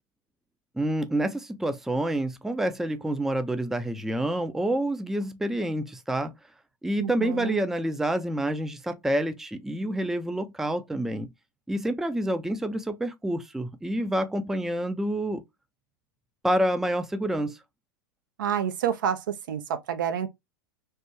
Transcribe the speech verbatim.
Hum, nessas situações, converse ali com os moradores da região ou os guias experientes, tá? E também vale Uhum. analisar as imagens de satélite e o relevo local também. E sempre avise alguém sobre o seu percurso e vá acompanhando para maior segurança. Ah, isso eu faço sim, só para garantir.